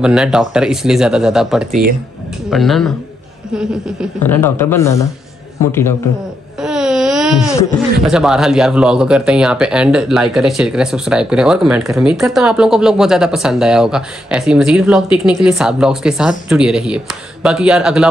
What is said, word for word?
बनना डॉक्टर इसलिए ज्यादा ज्यादा पढ़ती है, पढ़ना ना है ना, डॉक्टर बनना ना, मोटी डॉक्टर। अच्छा बहरहाल यार व्लॉग को करते हैं यहाँ पे एंड। लाइक करें, शेयर करें, सब्सक्राइब करें और कमेंट करें। उम्मीद करता हूँ आप लोगों को व्लॉग बहुत ज़्यादा पसंद आया होगा। ऐसी मजीद व्लॉग देखने के लिए साथ व्लॉग्स के साथ जुड़े रहिए। बाकी यार अगला